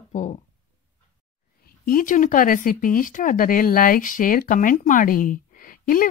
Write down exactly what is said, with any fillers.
ಸೊಪ್ಪು. ಈ ಚುನಕ ರೆಸಿಪಿ ಇಷ್ಟ ಆದರೆ ಲೈಕ್, ಶೇರ್, ಕಮೆಂಟ್ ಮಾಡಿ. ಇಲ್ಲಿ